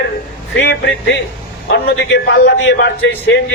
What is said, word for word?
ফি বৃদ্ধি, অন্যদিকে পাল্লা দিয়ে বাড়ছে সিএনজি